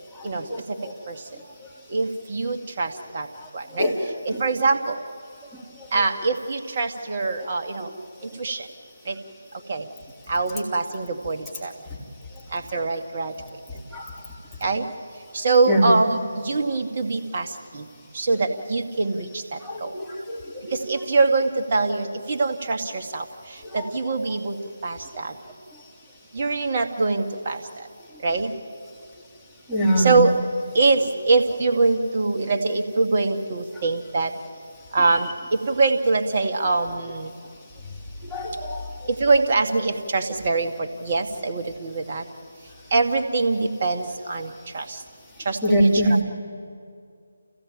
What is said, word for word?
you know, specific person if you trust that one, right? If, for example, uh, if you trust your, uh, you know, intuition, right? Okay, I will be passing the board exam after I graduate, right? So Yeah. um, you need to be positive so that you can reach that goal. Because if you're going to tell your, if you don't trust yourself that you will be able to pass that, you're really not going to pass that, right? Yeah. So if if you're going to, let's say, if you're going to think that, um, if you're going to, let's say, um, if you're going to ask me if trust is very important, yes, I would agree with that. Everything depends on trust, trusting each other. Definitely.